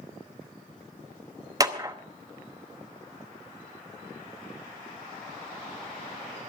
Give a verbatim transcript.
(no speech)